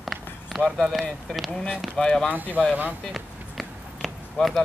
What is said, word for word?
Guarda le tribune, vai avanti, vai avanti. Guarda